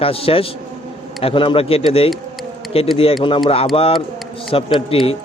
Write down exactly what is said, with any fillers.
কাজ শেষ। এখন আমরা কেটে দেই, কেটে দিয়ে এখন আমরা আবার সফটওয়্যারটি